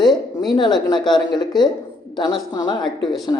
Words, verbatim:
மீன லக்னக்காரங்களுக்கு தனஸ்தானம் ஆக்டிவேஷன்